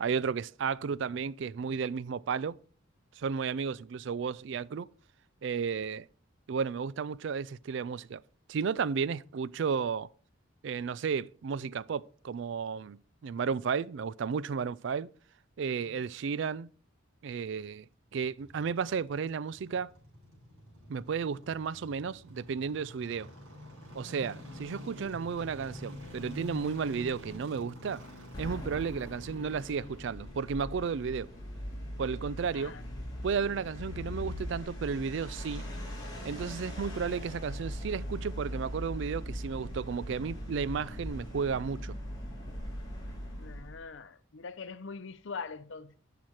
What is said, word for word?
Hay otro que es Acru también, que es muy del mismo palo. Son muy amigos incluso Woz y Acru. Eh, y bueno, me gusta mucho ese estilo de música. Si no, también escucho, eh, no sé, música pop, como en Maroon cinco. Me gusta mucho Maroon cinco. Eh, Ed Sheeran. Eh, que a mí me pasa que por ahí la música me puede gustar más o menos dependiendo de su video. O sea, si yo escucho una muy buena canción, pero tiene un muy mal video que no me gusta, es muy probable que la canción no la siga escuchando, porque me acuerdo del video. Por el contrario, puede haber una canción que no me guste tanto, pero el video sí. Entonces es muy probable que esa canción sí la escuche porque me acuerdo de un video que sí me gustó. Como que a mí la imagen me juega mucho. Ah, mira que eres muy visual entonces.